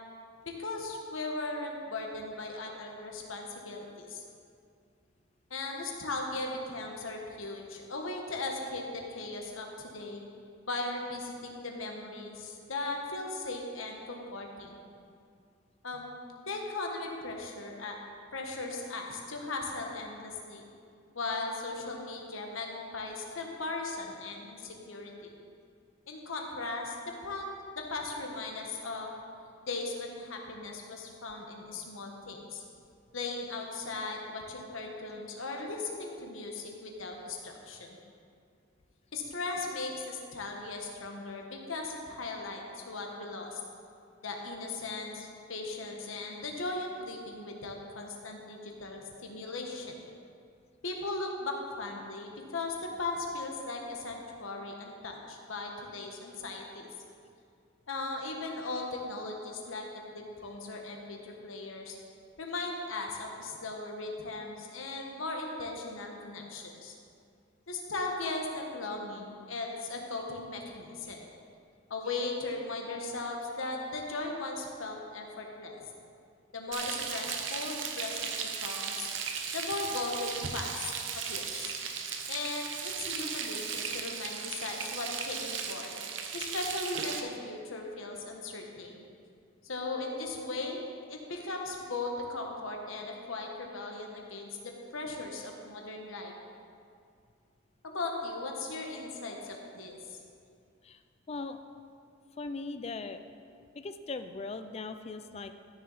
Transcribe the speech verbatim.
because we were not burdened by adult responsibilities. And nostalgia becomes our refuge, a way to escape the chaos of today by revisiting the memories that feel safe and comforting. Um, the economic pressure uh, pressures us to hustle endlessly, while social media magnifies comparison and insecurity. In contrast, the, pa- the past reminds us of days when happiness was found in small things, playing outside, watching cartoons, or listening to music without distraction. Stress makes nostalgia stronger because it highlights what we lost: the innocence, patience, and the joy of living without constant digital stimulation. People look back fondly because the past feels like a sanctuary untouched by today's anxieties. Uh, even old technologies like the flip phones or M P three players remind us of slower rhythms and more intentional connections. Nostalgia is not longing, it's a coping mechanism, a way to remind ourselves that the joy once felt effortless. The more stressful present becomes, the more golden the past appears. And it's human nature to romanticize what came before, especially when the future feels uncertain. So, in this way, it becomes both a comfort and a quiet rebellion against the pressures of modern life. About you, what's your insights of this? Well, for me, the because the world now feels like